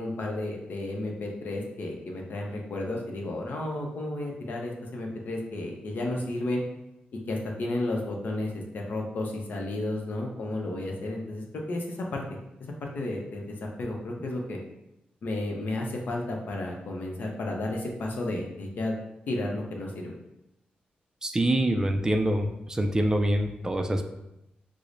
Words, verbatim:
un par de de MP3 que que me traen recuerdos y digo: "No, ¿cómo voy a tirar estos MP3 que que ya no sirven y que hasta tienen los botones, este, rotos y salidos, ¿no? ¿Cómo lo voy a hacer?". Entonces, creo que es esa parte, esa parte de de desapego, creo que es lo que me me hace falta para comenzar, para dar ese paso de de ya tirar lo que no sirve. Sí, lo entiendo, pues, entiendo bien todas esas